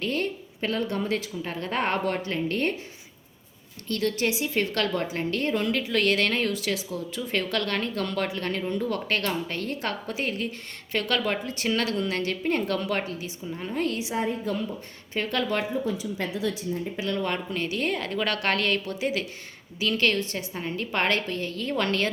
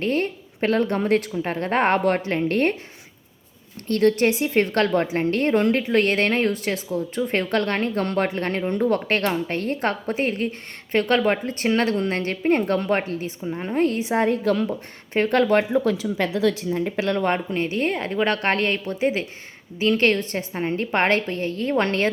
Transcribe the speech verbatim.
పిల్లలు గమ్మ తెచ్చుకుంటారు కదా, ఆ బాటిల్ అండి. ఇది వచ్చేసి ఫెవికాల్ బాటిల్ అండి. రెండిట్లో ఏదైనా యూజ్ చేసుకోవచ్చు. ఫెవికాల్ కానీ గమ్ బాటిల్ కానీ రెండు ఒకటేగా ఉంటాయి. కాకపోతే ఇది ఫెవికాల్ బాటిల్ చిన్నదిగా ఉందని చెప్పి నేను గమ్ బాటిల్ తీసుకున్నాను. ఈసారి గమ్ ఫెవికాల్ బాటిల్ కొంచెం పెద్దది వచ్చిందండి పిల్లలు వాడుకునేది. అది కూడా ఖాళీ అయిపోతే దీనికే యూజ్ చేస్తానండి. పాడైపోయాయి. One year